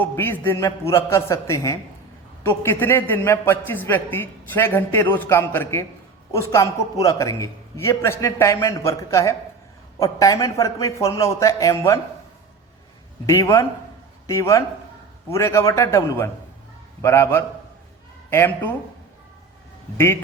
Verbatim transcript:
तो बीस दिन में पूरा कर सकते हैं, तो कितने दिन में पच्चीस व्यक्ति छः घंटे रोज काम करके उस काम को पूरा करेंगे? ये प्रश्न टाइम एंड वर्क का है। और टाइम एंड वर्क में एक फॉर्मूला होता है M one D one T one पूरे का बटा डब्ल्यू वन बराबर एम टू डी